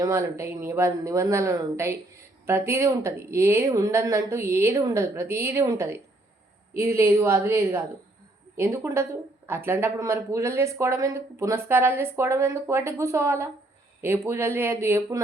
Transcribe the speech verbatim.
నియమాలు ఉంటాయి, నిబ నిబంధనలు ఉంటాయి, ప్రతిదీ ఉంటుంది. ఏది ఉండదంటూ ఏది ఉండదు, ప్రతిదీ ఉంటుంది. ఇది లేదు అది లేదు కాదు, ఎందుకు ఉండదు? అట్లాంటప్పుడు మరి పూజలు చేసుకోవడం ఎందుకు, పునస్కారాలు చేసుకోవడం ఎందుకు? వాటికి కూర్చోవాలా? ఏ పూజలు చేయొద్దు, ఏ పున